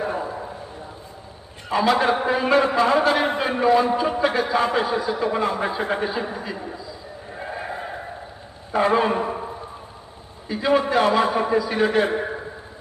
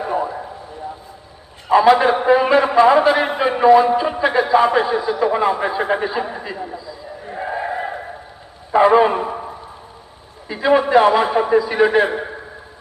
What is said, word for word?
আমাদের কওমের পাহাড়দারির জন্য অঞ্চল থেকে চাপ এসেছে, তখন আমরা সেটাকে স্বীকৃতি দিয়েছি। কারণ ইতিমধ্যে আমার সাথে সিলেটের